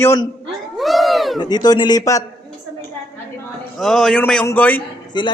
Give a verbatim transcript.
Yun. Dito nilipat. Oh, yung may unggoy. Sila